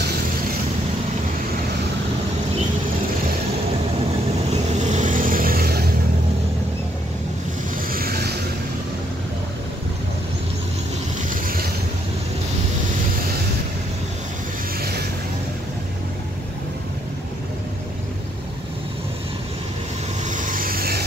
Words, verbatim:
(no speech)